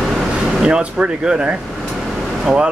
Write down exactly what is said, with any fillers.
You know, it's pretty good, eh? A lot